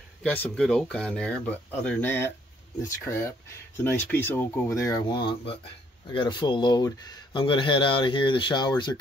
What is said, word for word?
Got some good oak on there, but other than that, it's crap. It's a nice piece of oak over there I want, but I got a full load. I'm going to head out of here. The showers are